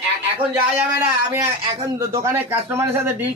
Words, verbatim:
এখন যাওয়া যাবে না, আমি এখন দোকানে কাস্টমারের সাথে ডিল